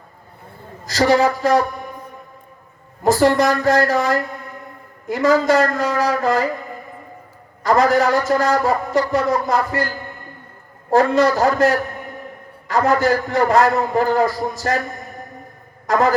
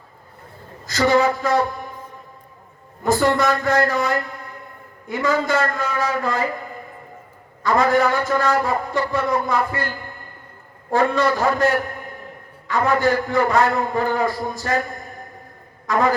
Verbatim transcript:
শুধুমাত্র মুসলমানরাই নয়, ইমানদাররা নয়, আমাদের আলোচনা, বক্তব্য এবং মাহফিল অন্য ধর্মের আমাদের প্রিয় ভাই এবং বোনেরা শুনছেন। আমাদের